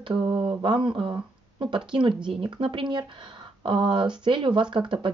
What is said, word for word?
вам ну, подкинуть денег, например, с целью вас как-то поддержать.